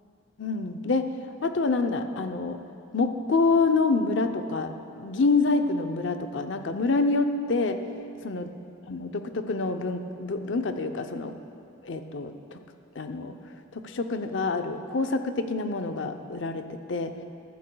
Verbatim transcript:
うん、で、あとはなんだ、あの、木工の村とか、銀細工の村とか、なんか村によって、その、あの独特の文文文化というか、その、えっと、とあの特色がある工作的なものが売られてて、